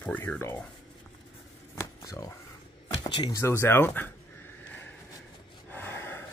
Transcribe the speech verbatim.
port here at all. So change those out.